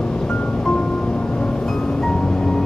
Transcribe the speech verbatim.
(no speech)